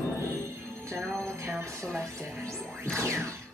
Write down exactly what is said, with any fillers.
General account selected.